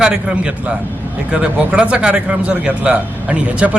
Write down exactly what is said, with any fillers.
कार्यक्रम घेतला, एखाद्या बोकडाचा कार्यक्रम जर घेतला आणि ह्याच्या